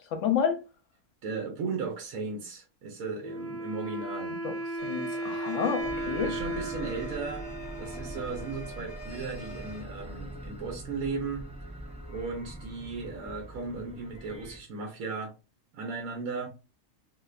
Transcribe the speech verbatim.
Sag noch mal. The Boondock Saints ist er im, im Original. Boondock Saints, aha, okay. Der ist schon ein bisschen älter. Das ist so, sind so zwei Brüder, die in, ähm, in Boston leben und die äh, kommen irgendwie mit der russischen Mafia aneinander